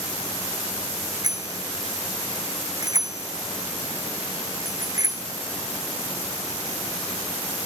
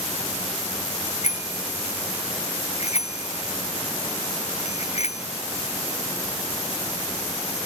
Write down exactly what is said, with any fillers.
(no speech)